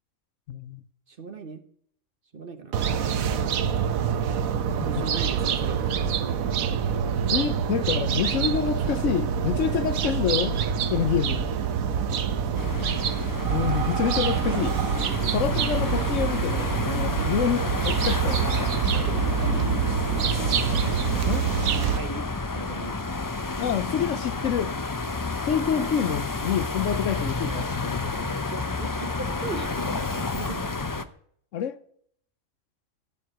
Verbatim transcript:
음,しょうがないね。しょうがないかな。え、なんかめちゃめちゃ懐かしい。めちゃめちゃ懐かしいだろ、このゲーム。めちゃめちゃ懐かしい。サラトガの時計を見てね、非常に懐かしかった。ああ、それは知ってる。テイクオフゲームにコンバート会社に行くのは知ってる。あれ